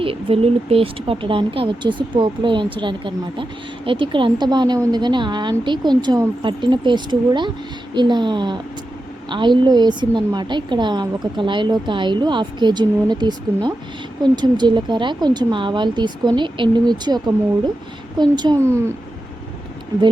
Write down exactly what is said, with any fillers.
వెల్లుల్లి పేస్ట్ పట్టడానికి, అవి వచ్చేసి పోపులో వేయించడానికి అనమాట. అయితే ఇక్కడ అంత బాగానే ఉంది, కానీ ఆంటీ కొంచెం పట్టిన పేస్ట్ కూడా ఇలా ఆయిల్లో వేసిందనమాట. ఇక్కడ ఒక కళాయిలోకి ఆయిల్, హాఫ్ కేజీ నూనె తీసుకున్నాం, కొంచెం జీలకర్ర, కొంచెం ఆవాలు తీసుకొని, ఎండుమిర్చి ఒక మూడు, కొంచెం